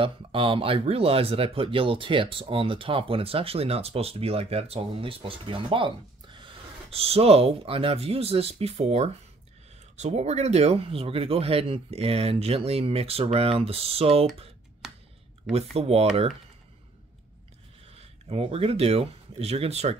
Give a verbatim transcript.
Um, I realized that I put yellow tips on the top when it's actually not supposed to be like that. It's only supposed to be on the bottom. So, and I've used this before. So what we're going to do is we're going to go ahead and, and gently mix around the soap with the water. And what we're going to do is you're going to start